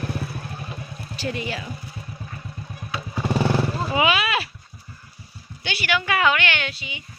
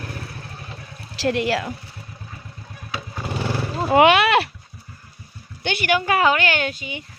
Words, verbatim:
chơi đi ạ. Ồ, tôi chỉ đông cao này là gì?